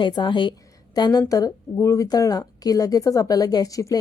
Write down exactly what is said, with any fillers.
घ्यायचा आहे। त्यानंतर गूळ वितळला की लगेचच आपल्याला गॅसची फ्लेम